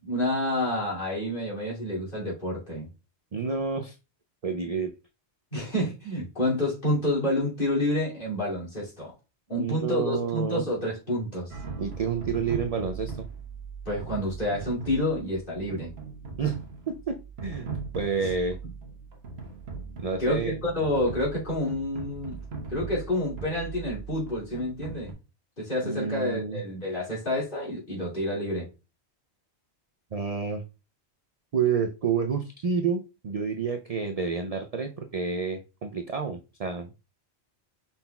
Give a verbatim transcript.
Una ahí medio medio si le gusta el deporte. No, pues dime. ¿Cuántos puntos vale un tiro libre en baloncesto? ¿Un punto, dos puntos No. o tres puntos? ¿Y qué es un tiro libre en baloncesto? Pues cuando usted hace un tiro y está libre. Pues, no Creo que es sé. cuando, creo que es como un, creo que es como un penalti en el fútbol, ¿sí me entiende? Usted se hace cerca de, Mm, de- de la cesta esta y, y lo tira libre. ah, pues como es un tiro, yo diría que deberían dar tres porque es complicado. O sea,